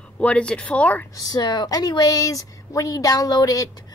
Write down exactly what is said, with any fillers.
what is it for. So anyways, when you download it,